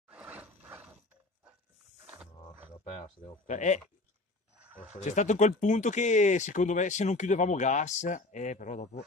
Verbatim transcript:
No, l'ho perso, devo eh, c'è stato quel punto che secondo me se non chiudevamo gas, eh, però dopo...